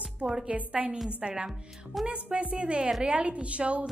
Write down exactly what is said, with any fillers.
porque está en Instagram, una especie de reality show